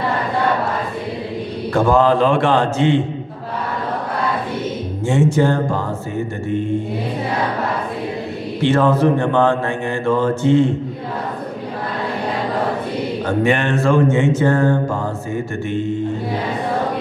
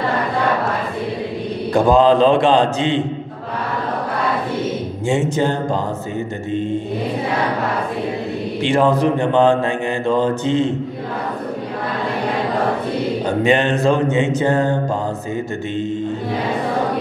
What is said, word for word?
Kabaloga ji Nyanjan Basi Dadi Piransu Nama Nangan Doji Amian Zong Nyanjan Basi Dadi